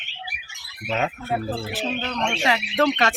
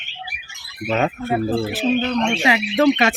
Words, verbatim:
বাহ, সুন্দর সুন্দর ময়ূরটা একদম কাছে